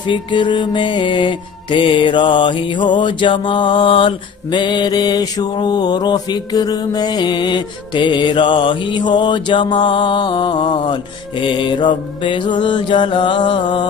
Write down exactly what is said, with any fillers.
फिक्र में तेरा ही हो जमाल, मेरे शुऊर व फिक्र में तेरा ही हो जमाल, ए रब्बे ज़ुल जलाल।